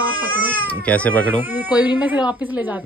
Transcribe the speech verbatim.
कैसे पकड़ूं? कोई भी नहीं, मैं सिर्फ वापस ले जाती